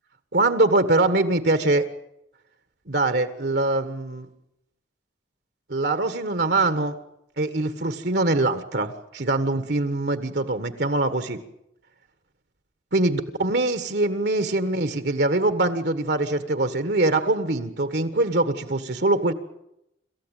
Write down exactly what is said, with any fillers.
Quando poi però a me mi piace dare l- la rosa in una mano e il frustino nell'altra, citando un film di Totò, mettiamola così. Quindi dopo mesi e mesi e mesi che gli avevo bandito di fare certe cose, lui era convinto che in quel gioco ci fosse solo quel